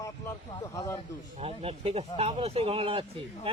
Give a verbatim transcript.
আপনার কিন্তু হাজার দুই ঠিক আছে, আমরা সেই ঘন লাগাচ্ছি।